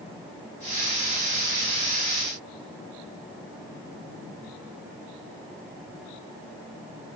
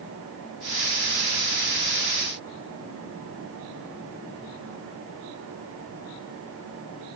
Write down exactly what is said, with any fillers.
(no speech)